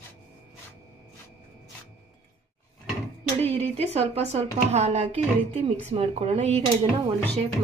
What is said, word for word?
ನೋಡಿ ಈ ರೀತಿ ಸ್ವಲ್ಪ ಸ್ವಲ್ಪ ಹಾಲು ಹಾಕಿ ಈ ರೀತಿ ಮಿಕ್ಸ್ ಮಾಡ್ಕೊಳ್ಳೋಣ. ಈಗ ಇದನ್ನು ಒಂದು ಶೇಪ್